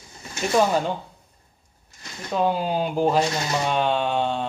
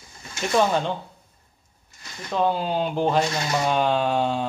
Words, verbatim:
Ito ang ano, ito ang buhay ng mga